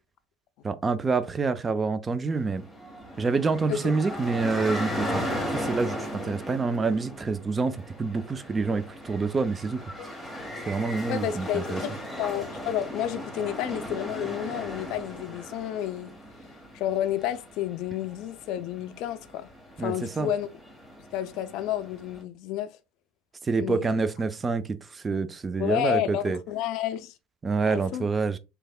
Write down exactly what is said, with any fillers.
Genre un peu après, après avoir entendu, mais j'avais déjà entendu ces musiques, mais euh, je me- enfin, après, c'est là où tu t'intéresses pas énormément à la musique, treize douze ans, enfin, t'écoutes beaucoup ce que les gens écoutent autour de toi, mais c'est tout, quoi. C'était vraiment le moment Ouais, où je parce qu'il m'étais a été intéressé. très. Enfin, tu vois, genre, moi j'écoutais Népal, mais c'était vraiment le moment où Népal il faisait des sons. Et... Genre, Népal c'était deux mille dix, euh, deux mille quinze, quoi. Ouais, Enfin, c'est du coup, ça. ouais, non. Jusqu'à jusqu'à sa mort, donc deux mille dix-neuf. C'était l'époque Mais. un neuf neuf cinq et tout ce, tout ce délire-là à Ouais, côté. l'entourage. Ouais, À fond. l'entourage.